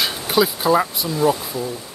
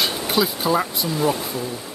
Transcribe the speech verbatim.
Cliff collapse and rockfall.